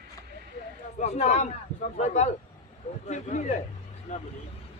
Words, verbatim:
Nam, rồi bơ. Chip đi đây.